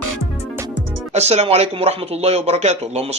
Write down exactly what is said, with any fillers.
السلام عليكم ورحمة الله وبركاته. اللهم